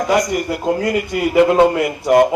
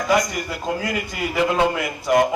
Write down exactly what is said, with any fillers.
That is the community development uh,